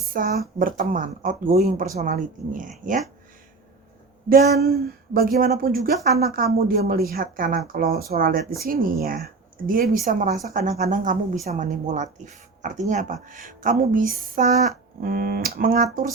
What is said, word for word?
bisa berteman, outgoing personality-nya ya. Dan bagaimanapun juga karena kamu dia melihat, karena kalau Sora lihat di sini ya, dia bisa merasa kadang-kadang kamu bisa manipulatif. Artinya apa? Kamu bisa mm, mengatur